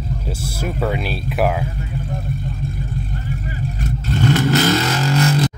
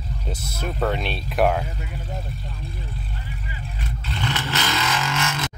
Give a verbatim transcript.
Just super neat car.